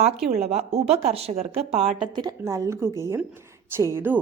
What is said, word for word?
ബാക്കിയുള്ളവ ഉപകർഷകർക്ക് പാട്ടത്തിന് നൽകുകയും ചെയ്തു.